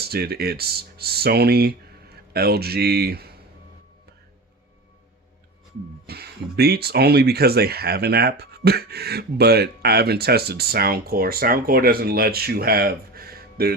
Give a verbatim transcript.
It's Sony, L G, Beats only because they have an app, but I haven't tested Soundcore. Soundcore doesn't let you have